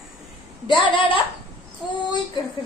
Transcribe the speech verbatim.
ഡാ ഡാ ഡാ പോയി കിടക്കണം.